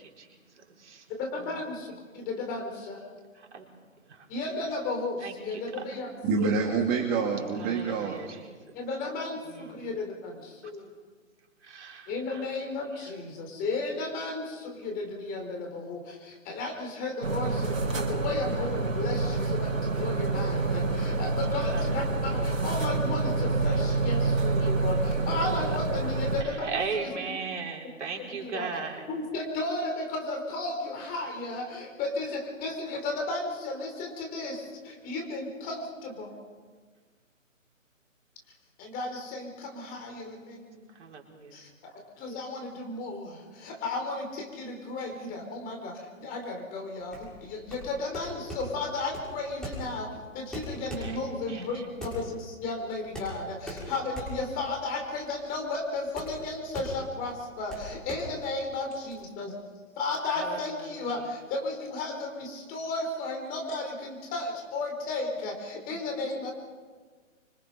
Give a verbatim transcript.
You better obey God. Obey God. In the name of Jesus. And I just heard the Lord say, the way I'm going to bless you is about to blow your mind. But God is talking about all I want is a fresh yes from you, Lord. All I want is amen. Thank you, God. You're doing it because I've called you higher. But there's a, there's a, the Bible says, listen to this. You've been comfortable. And God is saying, come higher in me. Because I want to do more. I want to take you to greater. Oh my God. I got to go, y'all. So, Father, I pray even now that you begin to move and break over this young lady, God. Hallelujah. Father, I pray that no weapon formed against her shall prosper. In the name of Jesus. Father, I thank you uh, that when you have them restored for her, nobody can touch or take. Uh, in the name of